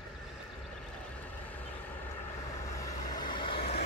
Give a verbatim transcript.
(no speech)